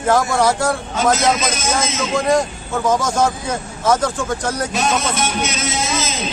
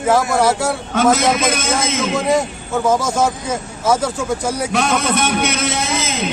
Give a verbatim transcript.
यहाँ पर आकर माल्यार्पण किया इन लोगों ने और बाबा साहब के आदर्शों पर चलने की शपथ ली।